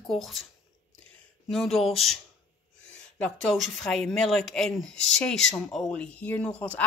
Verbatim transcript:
gekocht. Noedels, lactosevrije melk en sesamolie. Hier nog wat